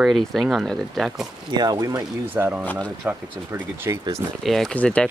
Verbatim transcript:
Pretty thing on there, the decal. Yeah, we might use that on another truck. It's in pretty good shape, isn't it? Yeah, because the decal